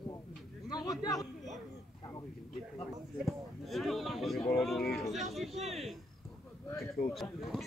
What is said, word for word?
On en regarde. C'est bon.